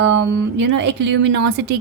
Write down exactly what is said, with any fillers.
you know एक luminosity